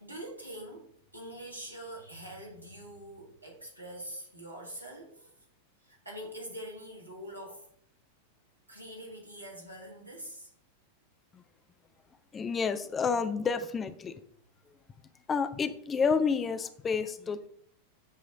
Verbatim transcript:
Do you think English uh, helped you express yourself? I mean, is there any role of creativity as well in this? Yes, um, definitely. Uh, it gave me a space to